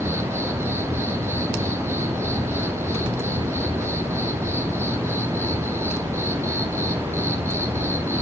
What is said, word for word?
(no speech)